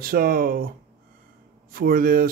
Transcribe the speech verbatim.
So for this